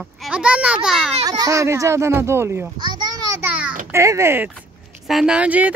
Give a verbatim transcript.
Adana'da. Sadece Adana'da oluyor. Adana'da. Evet. Sen daha önce yedin